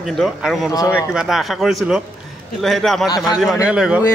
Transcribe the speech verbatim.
কিন্তু আৰু মনুষ্যক কিবা এটা আশা কৰিছিলোঁ কিন্তু সেইটো আমাৰ ধেমাজি মানুহে লৈ গ'ল